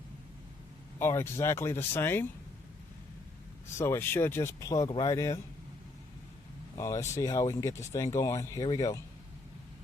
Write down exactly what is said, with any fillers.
are exactly the same. So it should just plug right in. Uh, let's see how we can get this thing going. Here we go.